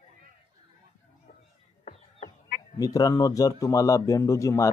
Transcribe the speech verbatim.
मित्रांनो, जर तुम्हाला बेंडोजी मार